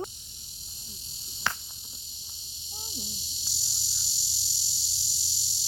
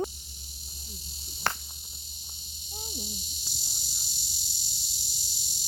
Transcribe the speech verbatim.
(no speech)